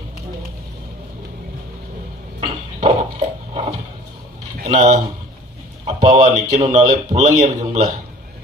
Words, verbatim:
ஏன்னா அப்பாவா நிற்கணுன்னாலே பிள்ளைங்க இருக்கணும்ல.